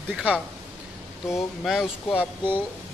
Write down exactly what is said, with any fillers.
दिखा तो मैं उसको आपको